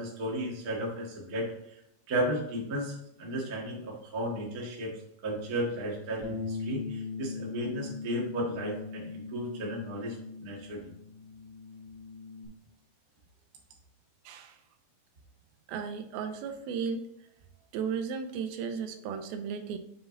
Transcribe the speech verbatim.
a story instead of a subject. Travel deepens understanding of how nature shapes culture, lifestyle, and history. This awareness stay for life and improves general knowledge naturally. I also feel tourism teaches responsibility.